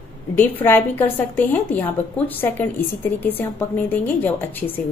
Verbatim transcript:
Deep fry भी कर सकते हैं। तो यहाँ पर कुछ सेकंड इसी तरीके से हम पकने देंगे। जब अच्छे से